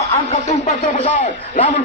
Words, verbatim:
angkat empat terbesar, namun